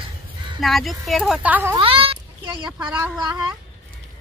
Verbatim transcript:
नाजुक पेड़ होता है। देखिए ये फरा हुआ है।